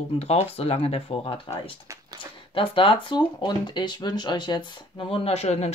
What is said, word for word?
oben drauf, solange der Vorrat reicht. Das dazu und ich wünsche euch jetzt einen wunderschönen